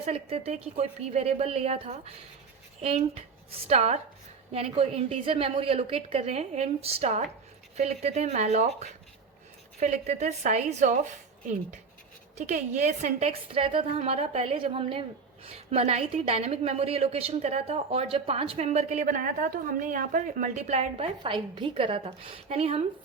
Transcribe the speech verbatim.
ऐसा लिखते थे कि कोई पी वेरिएबल लिया था, इंट स्टार, यानी कोई इंटीजर मेमोरी एलोकेट कर रहे हैं, इंट स्टार, फिर लिखते थे मैलॉक, फिर लिखते थे साइज ऑफ इंट। ठीक है, ये सिंटेक्स रहता था हमारा पहले जब हमने बनाई थी, डायनेमिक मेमोरी एलोकेशन करा था। और जब पांच मेंबर के लिए बनाया था तो हमने यहाँ पर मल्टीप्लाइड बाय फाइव भी करा था, यानी हम